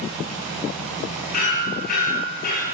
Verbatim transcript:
(no speech)